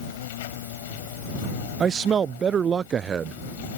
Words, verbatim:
I smell better luck ahead.